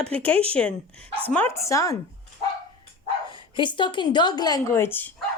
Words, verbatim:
application. Smart son. He's talking dog language.